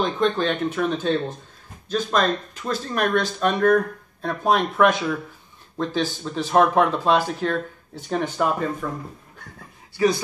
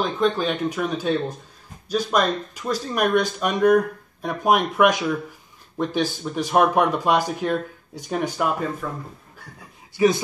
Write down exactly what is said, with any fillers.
Really quickly, I can turn the tables just by twisting my wrist under and applying pressure with this with this hard part of the plastic here. It's going to stop him from. It's going to.